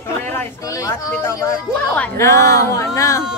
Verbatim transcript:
Story rice, story. Bat bitaw bat. Kuha na. Kuha na.